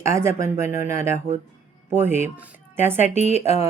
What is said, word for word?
आज आपण बनवणार आहोत पोहे. त्यासाठी